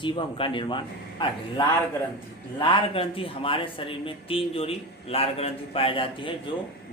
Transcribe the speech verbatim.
Sebum का निर्माण। लार ग्रंथि, लार ग्रंथि हमारे शरीर में तीन जोड़ी लार ग्रंथि पाई जाती है जो